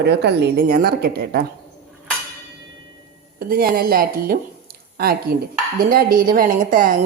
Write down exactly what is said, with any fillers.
ഓരോ കള്ളിയിൽ ഞാൻ നിറയ്ക്കട്ടെ കേട്ടോ. ഇത് ഞാൻ എല്ലാറ്റിലും ആക്കിയിട്ടുണ്ട്. ഇതിൻ്റെ അടിയിൽ വേണമെങ്കിൽ തേങ്ങ